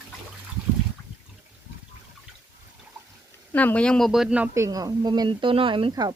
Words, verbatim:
น้ำก็ยังโมเบิร์ดเนาะปิ่งอ๋อโมเมนต์ตัวน้อยมันเข้า